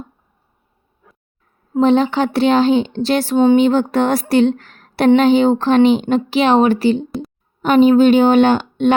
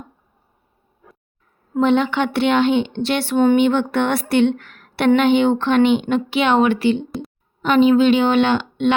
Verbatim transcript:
मला खात्री आहे जे स्वामी भक्त असतील त्यांना हे उखाणे नक्की आवडतील आणि व्हिडिओला